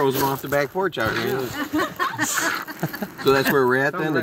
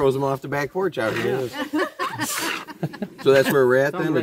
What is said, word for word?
Throws them off the back porch out here. So that's where we're at then?